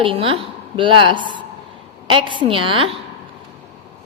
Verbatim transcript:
lima belas. X-nya